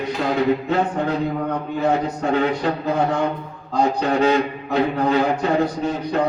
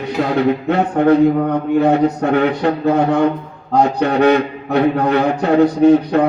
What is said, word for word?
विद्या सर्वजीवामि राज सर्वेशं गहनाम आचार्य अभिनव आचार्य Shri